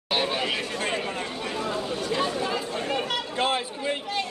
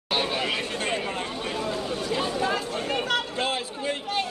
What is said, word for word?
Guys, can we